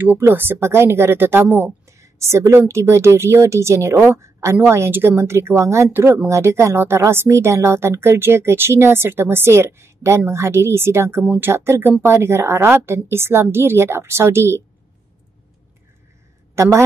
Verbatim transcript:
dua puluh sebagai negara tetamu. Sebelum tiba di Rio de Janeiro, Anwar yang juga Menteri Kewangan turut mengadakan lawatan rasmi dan lawatan kerja ke China serta Mesir dan menghadiri sidang kemuncak tergempar negara Arab dan Islam di Riyadh, Arab Saudi. Tambahan